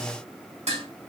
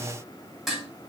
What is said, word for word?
(no speech)